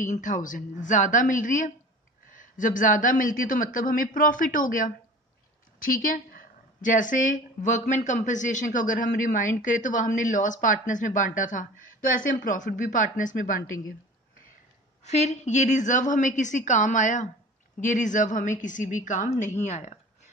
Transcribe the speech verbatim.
तीन थाउजेंड ज़्यादा मिल रही है। जब ज़्यादा मिलती है तो मतलब हमें प्रॉफिट हो गया, ठीक है। जैसे वर्कमैन कंपनसेशन को अगर हम रिमाइंड करें तो वह हमने लॉस पार्टनर्स में बांटा था, तो ऐसे हम प्रॉफिट भी पार्टनर्स में बांटेंगे। फिर ये रिजर्व हमें किसी काम आया, ये रिजर्व हमें किसी भी काम नहीं आया।